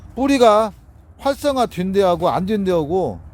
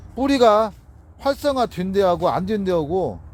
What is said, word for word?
뿌리가 활성화 된 데하고 안 된 데하고